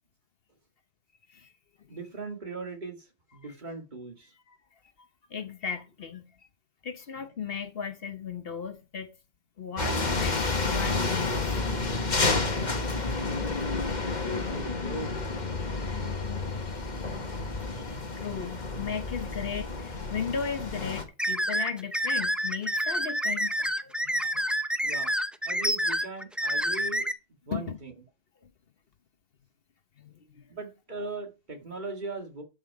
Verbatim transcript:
Different priorities, different tools. Exactly. It's not Mac versus Windows, it's what fits your needs. True. Mac is great, Windows is great, people are different, needs are different. Yeah, at least we can agree one thing. But uh, technology has bo-